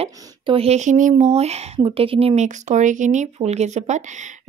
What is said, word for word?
তো সেইখিনি মই গোটেইখিনি মিক্স কৰি কিনি ফুলকেইজোপাত